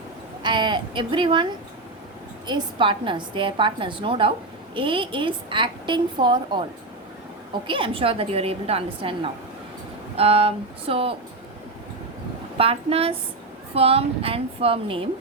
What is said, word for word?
uh, everyone is partners, they are partners, no doubt. A is acting for all. Okay, I'm sure that you are able to understand now. Um, so partners, firm and firm name.